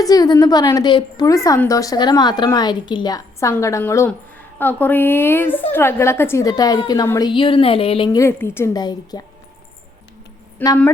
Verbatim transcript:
ജീവിതം എന്ന് പറയുന്നത് എപ്പോഴും സന്തോഷകരം മാത്രമായിരിക്കില്ല. സങ്കടങ്ങളും കുറേ സ്ട്രഗിളൊക്കെ ചെയ്തിട്ടായിരിക്കും നമ്മൾ ഈ ഒരു നിലയിലെങ്കിലും എത്തിയിട്ടുണ്ടായിരിക്കുക. നമ്മുടെ